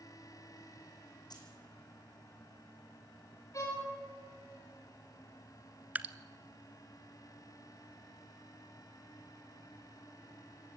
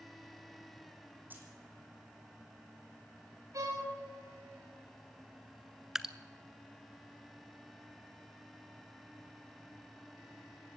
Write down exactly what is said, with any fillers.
(no speech)